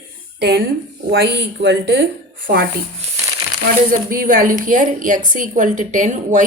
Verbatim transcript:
ten, y equal to forty. What is the b value here? X equal to ten, y